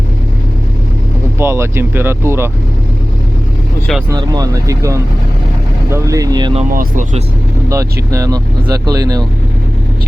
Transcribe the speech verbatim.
упала температура. Ну, сейчас нормально, тільки давление на масло, щось датчик, наверное, заклинив.